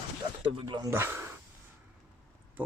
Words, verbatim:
Tak to wygląda po